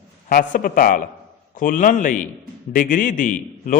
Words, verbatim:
ਹਸਪਤਾਲ ਖੋਲ੍ਹਣ ਲਈ ਡਿਗਰੀ ਦੀ ਲੋੜ